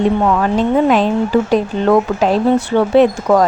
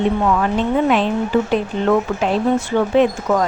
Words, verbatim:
Morning nine to ten లోపు timings లోపే ఎత్తుకోవాలి.